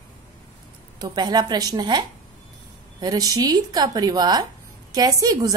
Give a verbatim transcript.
तो पहला प्रश्न है, रशीद का परिवार कैसे गुजारा